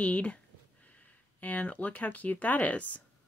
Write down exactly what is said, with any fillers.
And look how cute that is.